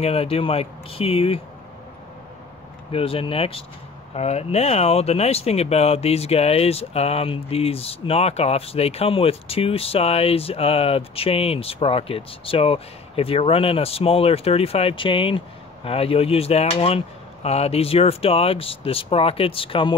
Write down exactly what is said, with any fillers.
I'm gonna do my key, goes in next. Uh, now, the nice thing about these guys, um, these knockoffs, they come with two size of chain sprockets. So if you're running a smaller thirty-five chain, uh, you'll use that one. Uh, these Yerf dogs, the sprockets come with